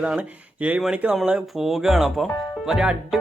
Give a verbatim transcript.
ഏഴ് മണിക്ക് നമ്മൾ പോവുകയാണ്. അപ്പോൾ ഒരു അടി